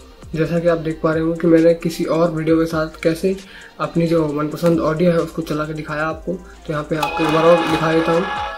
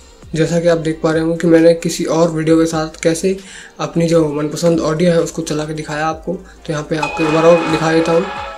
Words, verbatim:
जैसा कि आप देख पा रहे हो कि मैंने किसी और वीडियो के साथ कैसे अपनी जो मनपसंद ऑडियो है उसको चला के दिखाया आपको। तो यहाँ पे आपको एक बार और दिखा देता हूँ।